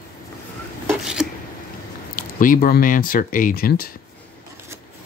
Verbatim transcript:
Libromancer Agent.